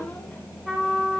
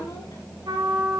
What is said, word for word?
(no speech)